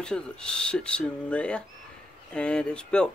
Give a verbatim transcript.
that sits in there, and it's built